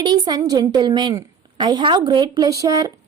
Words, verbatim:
Ladies and gentlemen, I have great pleasure